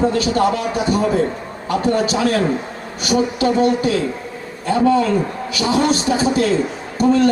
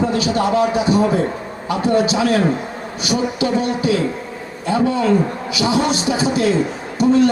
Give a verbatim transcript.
আপনাদের সাথে আবার দেখা হবে। আপনারা জানেন সত্য বলতে এবং সাহস দেখাতে কুমিল্লা